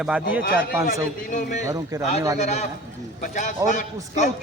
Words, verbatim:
आबादी है चार पाँच सौ घरों के रहने वाले लोग हैं और उसके